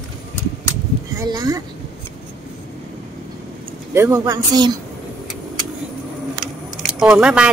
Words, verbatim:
Hai lá. Để Vân Văn xem. Ôi máy bay